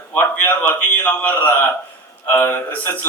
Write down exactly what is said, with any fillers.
What we are working in our uh, uh, research